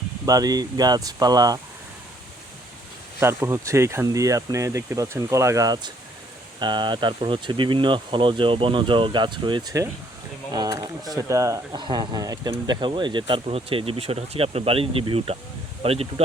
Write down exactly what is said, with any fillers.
বাড়ি গাছপালা, তারপর হচ্ছে এখান দিয়ে আপনি দেখতে পাচ্ছেন কলা গাছ, তারপর হচ্ছে বিভিন্ন ফলজ বনজ গাছ রয়েছে, সেটা হ্যাঁ হ্যাঁ একটা আমি দেখাবো। এই যে তারপর হচ্ছে এই যে বিষয়টা হচ্ছে আপনার বাড়ির যে ভিউটা, বাড়ির যে